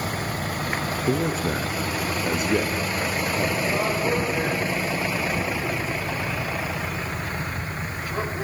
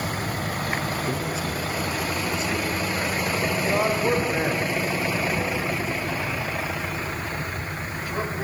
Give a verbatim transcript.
towards them as yet.